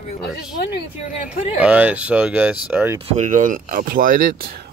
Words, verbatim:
I was just wondering if you were going to put it. Alright, so guys, I already put it on, applied it.